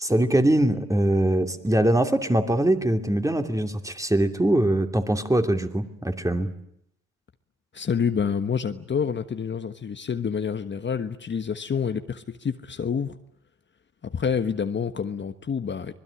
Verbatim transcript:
Salut Kaline, Euh, il y a la dernière fois tu m'as parlé que tu aimais bien l'intelligence artificielle et tout. Euh, t'en penses quoi toi du coup actuellement? Salut, ben moi j'adore l'intelligence artificielle de manière générale, l'utilisation et les perspectives que ça ouvre. Après, évidemment, comme dans tout, bah,